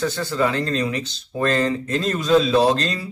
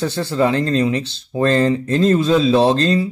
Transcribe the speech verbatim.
process running in Unix when any user login